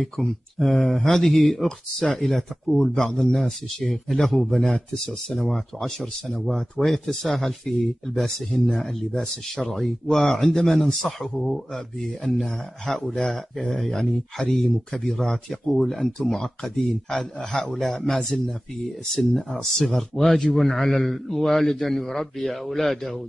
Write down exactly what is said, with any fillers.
عليكم. آه هذه أخت سائلة تقول: بعض الناس يا شيخ له بنات تسع سنوات وعشر سنوات ويتساهل في لباسهن اللباس الشرعي، وعندما ننصحه بأن هؤلاء يعني حريم وكبيرات يقول: أنتم معقدين، هؤلاء ما زلنا في سن الصغر. واجب على الوالد أن يربي أولاده